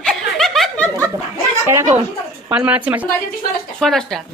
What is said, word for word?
এরকম পান বানাচ্ছি মাসি সোয়া দশটা